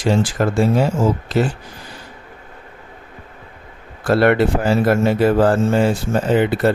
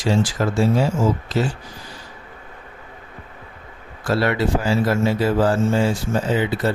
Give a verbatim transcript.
Change कर देंगे। Okay, colour define करने के बाद में इसमें ऐड कर